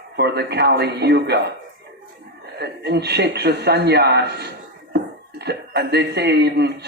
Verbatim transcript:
for the Kali Yuga. In Kshetra Sannyas, and they say even